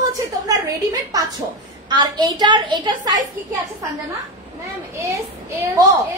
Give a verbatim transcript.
হচ্ছে তোমরা রেডিমেড পাচ্ছ। আর এইটার এটার সাইজ কি কি আছে সঞ্জনা ম্যাম? S L